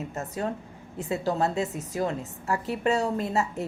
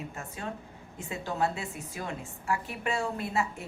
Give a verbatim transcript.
y se toman decisiones. Aquí predomina el